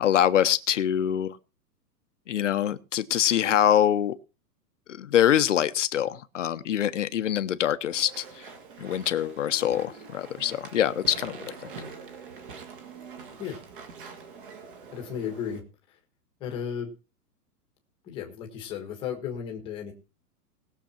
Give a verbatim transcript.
allow us to, you know, to, to see how there is light still, um, even even in the darkest winter of our soul, rather. So yeah, that's kind of what I think. Yeah, I definitely agree. And uh, yeah, like you said, without going into any